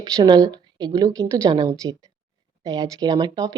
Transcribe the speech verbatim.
Exceptional, এগুলোও কিন্তু জানা উচিত। তাই আজকের আমার টপিক